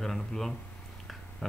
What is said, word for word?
karena peluang